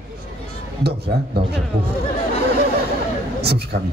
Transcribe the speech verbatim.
Dobrze, dobrze. Uf. Z uszkami.